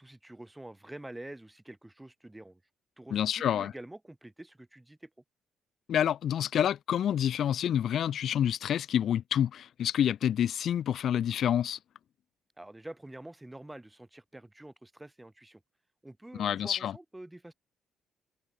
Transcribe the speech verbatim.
surtout si tu ressens un vrai malaise ou si quelque chose te dérange. Ton Bien ressenti sûr, peut ouais. également compléter ce que tu dis tes pros. Mais alors, dans ce cas-là, comment différencier une vraie intuition du stress qui brouille tout? Est-ce qu'il y a peut-être des signes pour faire la différence? Alors déjà, premièrement, c'est normal de se sentir perdu entre stress et intuition. On peut Ouais, bien voir sûr. ensemble euh, des façons.